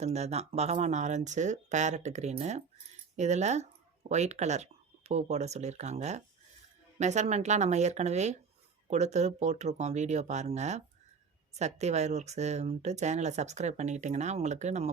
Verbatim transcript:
எடுத்திருந்தது தான். பகவான் orange, பேரட்டு green, இதில் ஒயிட் கலர் பூ போட சொல்லியிருக்காங்க. மெஷர்மெண்ட்லாம் நம்ம ஏற்கனவே கொடுத்து போட்டிருக்கோம், வீடியோ பாருங்கள். சக்தி வயர் ஒர்க்ஸுன்ட்டு சேனலை சப்ஸ்கிரைப் பண்ணிக்கிட்டிங்கன்னா உங்களுக்கு நம்ம